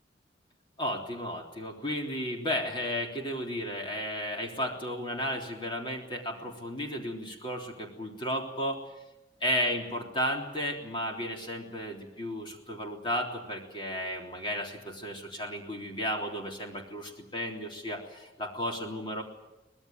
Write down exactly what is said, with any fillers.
Ottimo, ottimo. Quindi, beh, ehm, che devo dire, ehm, hai fatto un'analisi veramente approfondita di un discorso che purtroppo è importante, ma viene sempre di più sottovalutato perché magari la situazione sociale in cui viviamo, dove sembra che lo stipendio sia la cosa numero